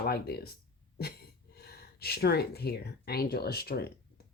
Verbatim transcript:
I like this. Strength here. Angel of strength.